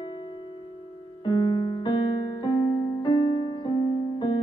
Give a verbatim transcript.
(no speech)